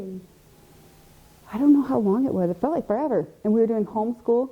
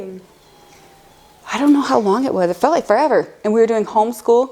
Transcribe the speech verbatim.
I don't know how long it was. It felt like forever. And we were doing homeschool.